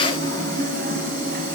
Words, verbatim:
(no speech)